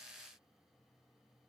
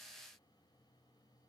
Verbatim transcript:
(no speech)